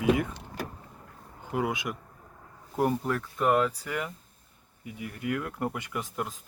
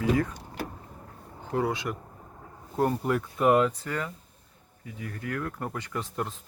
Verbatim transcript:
їх. Хороша комплектація, підігріви, кнопочка старт-стоп.